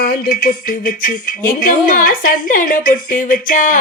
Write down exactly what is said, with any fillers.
ஆந்து பொட்டு வச்சு எங்கம்மா சந்தன பொட்டு வச்சா